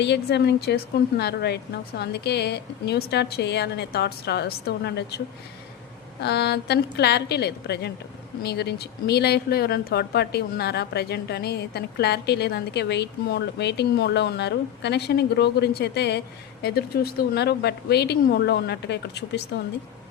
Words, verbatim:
రీ examining చేసుకుంటున్నారు right now. So అందుకే new start చేయాలనే థాట్స్ రాస్తూ ఉండొచ్చు. తనకి క్లారిటీ లేదు ప్రజెంట్ మీ గురించి. మీ లైఫ్లో ఎవరైనా థర్డ్ పార్టీ ఉన్నారా ప్రజెంట్ అని తనకి క్లారిటీ లేదు. అందుకే వెయిట్ మోడ్ వెయిటింగ్ మోడ్లో ఉన్నారు. కనెక్షన్ గ్రో గురించి అయితే ఎదురు చూస్తూ ఉన్నారు, బట్ వెయిటింగ్ మోడ్లో ఉన్నట్టుగా ఇక్కడ చూపిస్తూ ఉంది.